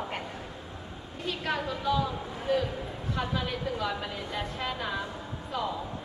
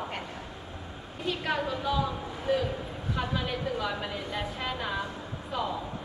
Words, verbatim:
กันค่ะวิธีการทดลองหนึ่งคั้นเมล็ดหนึ่งร้อยเมล็ดและแช่น้ำสอง